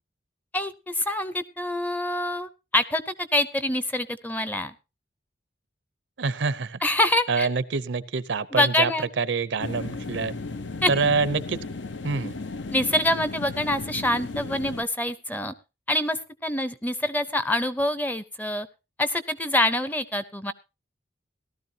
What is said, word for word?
ऐक सांगतो. आठवतं का काहीतरी निसर्ग तुम्हाला? अ, नक्कीच, नक्कीच. आपण बघा ज्या ना. प्रकारे गाणं म्हटलं, तर अ, नक्कीच हं. निसर्गामध्ये बघा ना, असं शांतपणे बसायचं आणि मस्त त्या न निसर्गाचा अनुभव घ्यायचं. असं कधी जाणवलंय का तुम्हाला?